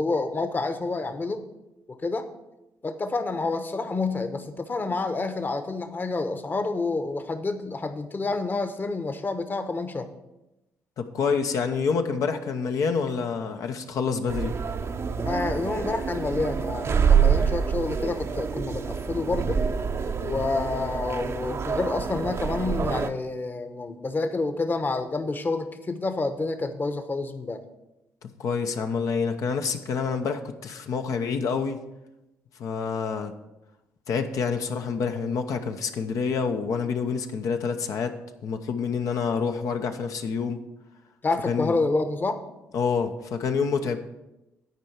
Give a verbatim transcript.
هو موقع عايز هو يعمله وكده، فاتفقنا معاه. هو الصراحة متعب، بس اتفقنا معاه على الآخر على كل حاجة والأسعار، و- وحددت حددت له يعني إن هو يستلم المشروع بتاعه كمان شهر. طب كويس، يعني يومك امبارح كان مليان ولا عرفت تخلص بدري؟ آه، يوم امبارح كان مليان، آه، كان مليان شوية شغل كده، كنت كنا بنقفله برضه. و... وغير أصلا إن أنا كمان يعني بذاكر وكده مع جنب الشغل الكتير ده، فالدنيا كانت بايظة خالص امبارح. طب كويس يا عم، الله يعينك. انا نفس الكلام، انا امبارح كنت في موقع بعيد قوي، ف تعبت يعني بصراحة. امبارح الموقع كان في اسكندرية، وانا بيني وبين اسكندرية ثلاث ساعات، ومطلوب مني ان انا اروح وارجع في نفس اليوم. قاعد في القاهرة فكان دلوقتي صح؟ اه فكان يوم متعب.